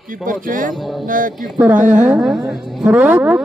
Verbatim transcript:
की बच्चे की आए हैं।